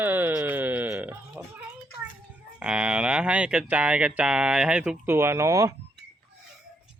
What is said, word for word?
เอออ่านะให้กระจายกระจายให้ทุกตัวเนาะ